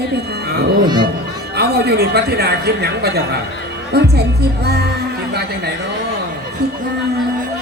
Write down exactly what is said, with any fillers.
เอาเอาเอาอยู่ในพัฒนาคิดหยังก็จะค่ะต้องฉันคิดว่าคิดว่าจังไหนเนาะคิดว่า